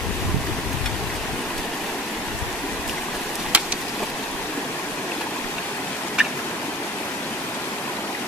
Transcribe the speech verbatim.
(no speech)